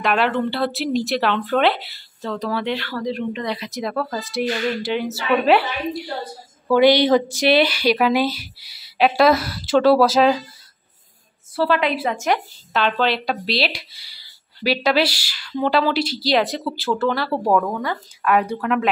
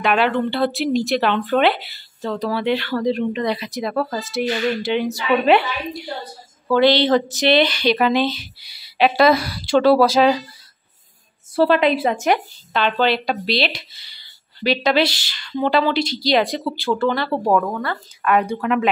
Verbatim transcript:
দাদার রুমটা হচ্ছে নিচে গ্রাউন্ড ফ্লোরে। তো তোমাদের আমাদের রুমটা দেখাচ্ছি। দেখো ফার্স্টে এইভাবে এন্ট্রান্স করবে, করেই হচ্ছে এখানে একটা ছোট বসার সোফা টাইপস আছে, তারপরে একটা বেড, বেডটা বেশ মোটামুটি ঠিকই আছে, খুব ছোটও না খুব বড়ও না, আর দুখানা ব্ল্যাক